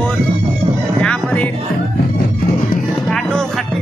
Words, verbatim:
और यहाँ पर एक